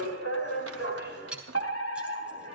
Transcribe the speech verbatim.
(no speech)